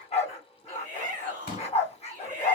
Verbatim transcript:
(no speech)